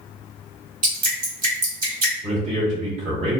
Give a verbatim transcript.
We appear to be courageous.